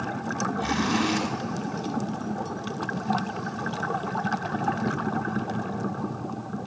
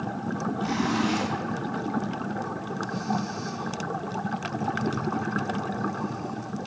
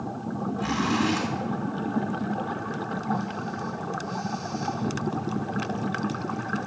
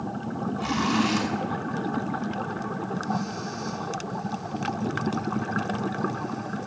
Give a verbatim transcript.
(no speech)